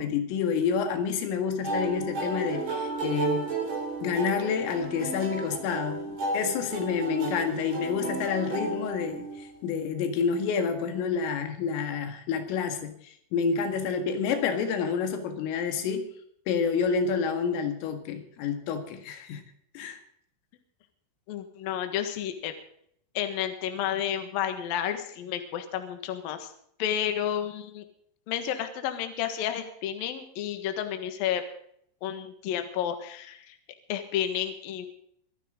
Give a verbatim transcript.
competitivo, y yo, a mí sí me gusta estar en este tema de eh, ganarle al que está a mi costado. Eso sí me, me encanta, y me gusta estar al ritmo de, de, de quien nos lleva, pues, ¿no? la, la, la clase. Me encanta estar al pie. Me he perdido en algunas oportunidades, sí, pero yo le entro la onda al toque, al toque. No, yo sí, eh, en el tema de bailar sí me cuesta mucho más, pero mm, mencionaste también que hacías spinning y yo también hice un tiempo spinning y